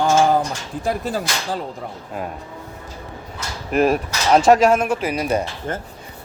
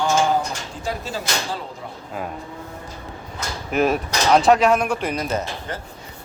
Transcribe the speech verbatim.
아, 막 뒷다리 그냥 못 날라오더라. 예. 그, 안 차게 하는 것도 있는데. 예?